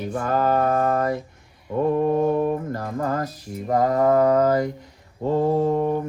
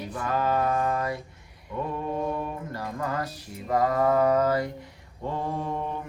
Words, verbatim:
शिवाय ओम नमः शिवाय ओम